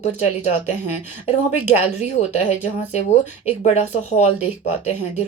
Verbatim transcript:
ऊपर चले जाते हैं और वहाँ पे गैलरी होता है जहाँ से वो एक बड़ा सा हॉल देख पाते हैं।